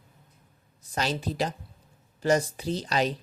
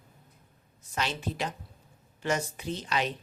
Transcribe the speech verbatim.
sine theta plus three I